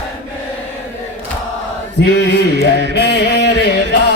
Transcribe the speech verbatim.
जी है मेरे